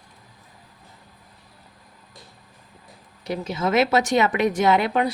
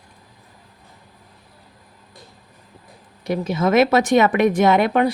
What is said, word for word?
કેમ કે હવે પછી આપણે જ્યારે પણ